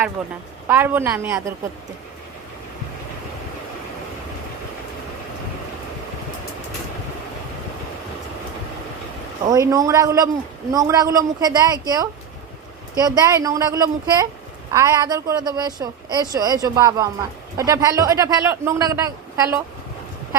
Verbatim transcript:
পারবো না পারবো না আমি আদর করতে। ওই নোংরাগুলো নোংরাগুলো মুখে দেয় কেউ কেউ দেয় নোংরাগুলো মুখে? আয় আদর করে দেবো, এসো এসো এসো বাবা আমার। ওটা ফেলো, এটা ফেলো, নোংরাটা ফেলো।